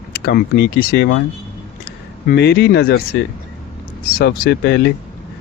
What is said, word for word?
company की सेवाएं मेरी नज़र से सबसे पहले